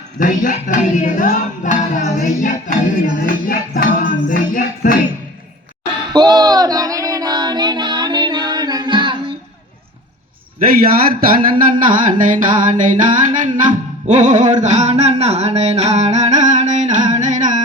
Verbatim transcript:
தைய தரிகதாம் தாரா தைய தரிக தைய தாம் தைய தை ஓ நானே நானே நானே நானே தையார் தானே நானே நானே நானே ஓர் தானே நானே நானே